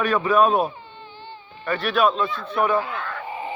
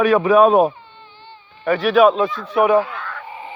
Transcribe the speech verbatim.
Maria bravo. Ece de atlasın sonra.